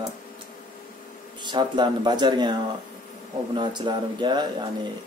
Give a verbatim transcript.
shartlarni bajargan obunachilarimga, ya'ni